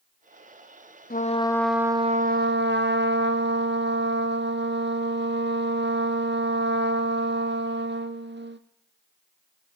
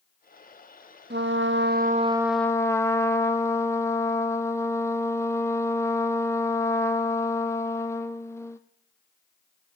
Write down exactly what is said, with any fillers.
(no speech)